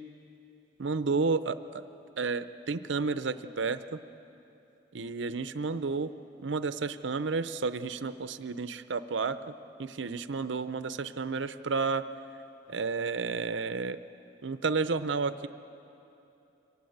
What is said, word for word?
mandou. a- a- é, tem câmeras aqui perto e a gente mandou uma dessas câmeras, só que a gente não conseguiu identificar a placa. Enfim, a gente mandou uma dessas câmeras para um telejornal aqui